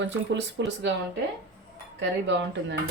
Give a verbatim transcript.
కొంచెం పులుసు పులుసుగా ఉంటే కర్రీ బాగుంటుందండి.